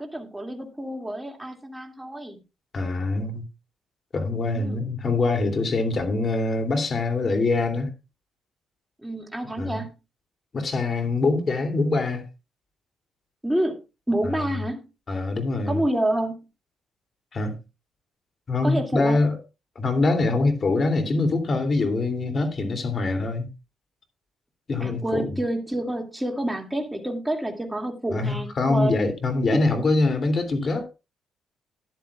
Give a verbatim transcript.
cái trận của Liverpool với Arsenal thôi. À, còn hôm qua Ừ. hôm qua thì tôi xem trận uh, Barca với lại Real á. Ừ, ai thắng vậy? À, Barca bốn trái bốn ba. Ừ, À, bốn ba hả? à, đúng Có rồi. bù giờ không? Hả? Có Không hiệp phụ đá, không? không đá này không hiệp phụ, đá này chín mươi phút thôi, ví dụ như hết thì nó sẽ hòa thôi chứ không À hiệp quên, phụ. chưa chưa có chưa có bán kết để chung kết là chưa có hiệp phụ À, hà, không quên. giải không giải này không có uh, bán kết chung kết.